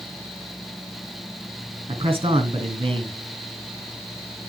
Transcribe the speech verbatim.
I pressed on, but in vain.